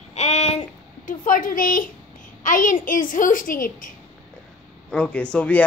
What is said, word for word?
and to, for today Ayan is hosting it. Okay, so we have